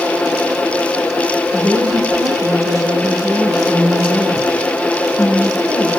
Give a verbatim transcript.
Baby,